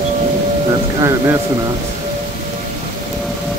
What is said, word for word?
That's kind of missing us.